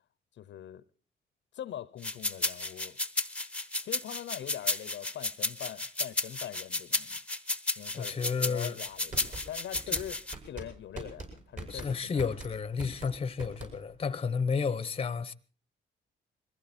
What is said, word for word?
就是这么公众的人物，其实唐德纳有点这个半神半半神半人这种，因为他是家里，但是他确实这个人有这个人，他是是是有这个人，历史上确实有这个人，但可能没有像